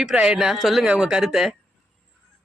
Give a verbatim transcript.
அபிப்பிராயம் என்ன சொல்லுங்க உங்க கருத்தை.